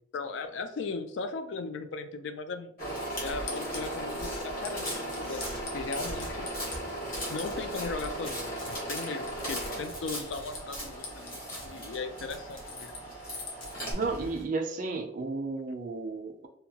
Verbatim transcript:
Então, é é assim, só jogando mesmo pra entender, mas é mu é a aventura é muito a cara desse jogo, porque realmente não tem como jogar sozinho, não tem mesmo, porque o tempo todo tá mostrando você ali, e é interessante mesmo. Não, e, e assim, o...